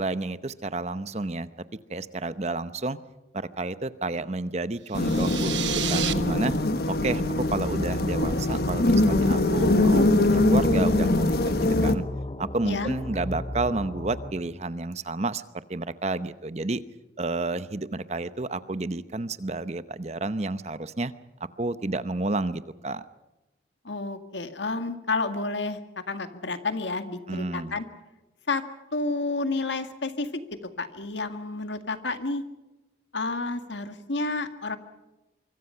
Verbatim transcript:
Banyak itu secara langsung ya, tapi kayak secara nggak langsung mereka itu kayak menjadi contohku gitu kan. Di mana, oke aku kalau udah dewasa, kalau misalnya aku mau punya keluarga, udah mau nikah gitu kan, aku mungkin Iya, nggak bakal membuat pilihan yang sama seperti mereka gitu. Jadi, eee, hidup mereka itu aku jadikan sebagai pelajaran yang seharusnya aku tidak mengulang gitu, Kak. oke, mmm, kalau boleh Kakak nggak keberatan ya diceritakan Mmm. satu nilai spesifik gitu Kak, yang menurut Kakak nih, eee, seharusnya orang